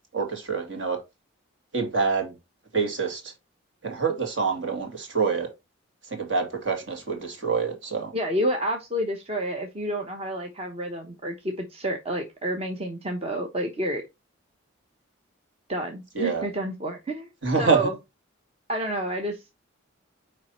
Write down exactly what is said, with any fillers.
orchestra. You know, a bad bassist can hurt the song, but it won't destroy it. I think a bad percussionist would destroy it. So yeah, you would absolutely destroy it if you don't know how to like have rhythm or keep it cert like or maintain tempo. Like you're done. Yeah, you're done for. So I don't know. I just